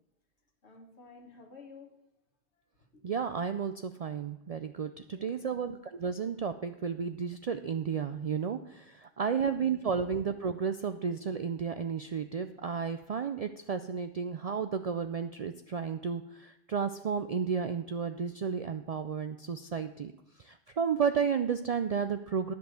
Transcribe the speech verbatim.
I'm fine. How are you? Yeah, I am also fine. Very good. Today's our conversation topic will be Digital India. You know, I have been following the progress of Digital India initiative. I find it's fascinating how the government is trying to transform India into a digitally empowered society. From what I understand, that the program